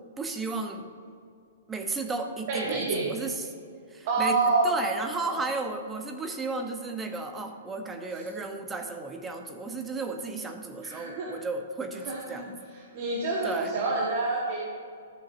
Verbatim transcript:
不希望每次都一定得做，我是每、哦、对，然后还有我我是不希望就是那个哦，我感觉有一个任务在身，我一定要煮，我是就是我自己想煮的时候，我就会去煮这样子。你就是想要人家给